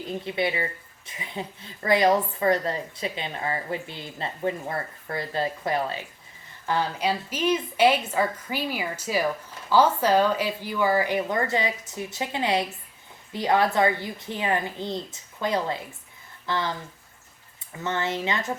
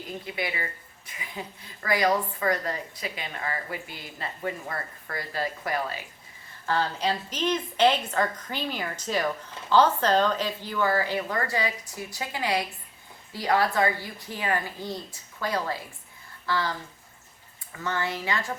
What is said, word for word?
Incubator rails for the chicken are would be wouldn't work for the quail egg. Um, and these eggs are creamier too. Also, if you are allergic to chicken eggs, the odds are you can eat quail eggs. Um, my naturopath